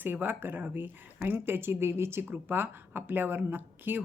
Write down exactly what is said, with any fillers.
सेवा करावी आणि त्याची देवीची कृपा आपल्यावर नक्की